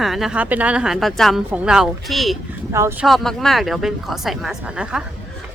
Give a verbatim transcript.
อาหารนะคะเป็นร้านอาหารประจำของเราที่เราชอบมากๆเดี๋ยวเป็นขอใส่มาสก์ก่อนนะคะ